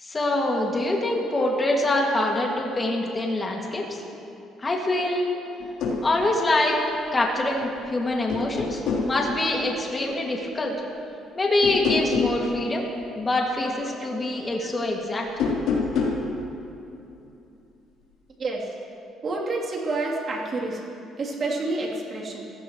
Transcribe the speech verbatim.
So, do you think portraits are harder to paint than landscapes? I feel always like capturing human emotions must be extremely difficult. Maybe it gives more freedom, but faces to be ex- so exact. Yes, portraits requires accuracy, especially expression.